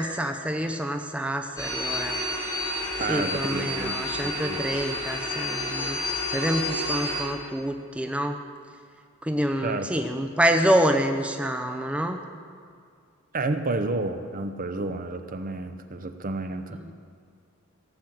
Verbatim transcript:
a Sassari, io sono a Sassari ora. Sì, più o meno, centotrenta, praticamente si conoscono tutti, no? Quindi un, certo. Sì, un paesone, diciamo, no? È un paesone, è un paesone, esattamente, esattamente.